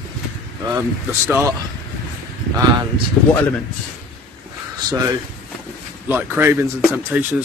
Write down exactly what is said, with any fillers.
um, the start, and what elements? So like cravings and temptations.